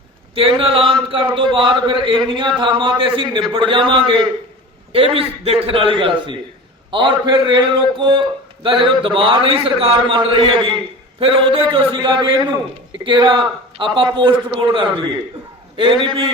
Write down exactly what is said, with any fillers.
ਤਿੰਨ ਐਲਾਨ ਕਰਨ ਤੋਂ ਬਾਅਦ ਫਿਰ ਇੰਨੀਆਂ ਥਾਵਾਂ ਤੇ ਅਸੀਂ ਨਿਬੜ ਜਾਵਾਂਗੇ, ਇਹ ਵੀ ਦੇਖਣ ਵਾਲੀ ਗੱਲ ਸੀ। ਔਰ ਫਿਰ ਰੇਲ ਰੋਕੋ ਦਾ ਜਦੋਂ ਦਬਾਅ ਨਹੀਂ ਸਰਕਾਰ ਮੰਨ ਰਹੀ ਹੈਗੀ, ਫਿਰ ਉਹਦੇ ਚੋਂ ਸੀਗਾ ਵੀ ਇਹਨੂੰ ਕਿਹੜਾ ਆਪਾਂ ਪੋਸਟਪੋਨ ਕਰ ਦਈਏ। ਇਹ ਨਹੀਂ ਵੀ